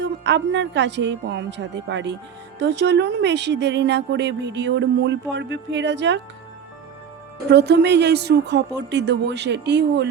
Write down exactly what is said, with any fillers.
আপনার কাছেই পৌঁছাতে পারে। তো চলুন বেশি দেরি না করে ভিডিওর মূল পর্বে ফেরা যাক। প্রথমে যে সুখবরটি দেবো সেটি হল